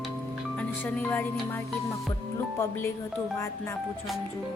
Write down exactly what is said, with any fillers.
અને શનિવારીની માર્કેટમાં કેટલું પબ્લિક હતું, વાત ના પૂછો. આમ જુઓ,